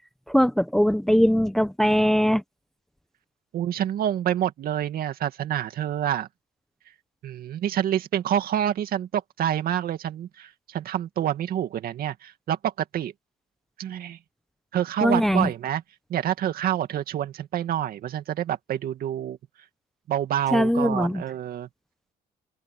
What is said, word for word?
พวกแบบโอวัลตินกาแฟอุ้ยฉันงงไปหมดเลยเนี่ยศาสนาเธออ่ะอืมนี่ฉันลิสต์เป็นข้อข้อที่ฉันตกใจมากเลยฉันฉันทำตัวไม่ถูกเลยนะเนี่ยแล้วปกติเอ้ยเธอเข้าวัดว่าไงบ่อยไหมเนี่ยถ้าเธอเข้าอ่ะเธอชวนฉันไปหน่อยเพราะฉันจะได้แบบไปดูดูเบาฉันๆก่อเหรอนเออ